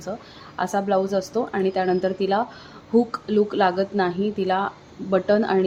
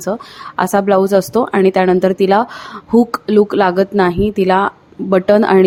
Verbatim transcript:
असा ब्लाऊज असतो आणि त्यानंतर तिला हुक लुक लागत नाही, तिला बटन आणि